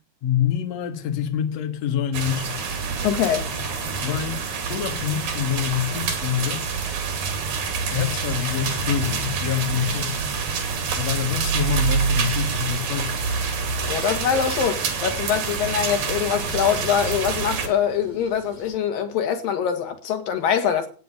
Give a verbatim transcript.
Niemals hätte ich Mitleid für so einen Menschen. Okay. Weil unabhängig von seiner Gefühlslage, er hat zwar diese Böse, ja, nicht so. Aber eine bessere Mann, weißt du, natürlich ist das toll. Ja, das weiß er schon. Weil zum Beispiel, wenn er jetzt irgendwas klaut oder irgendwas macht, äh, irgendwas, was ich, ein äh, P O S-Mann oder so abzockt, dann weiß er, das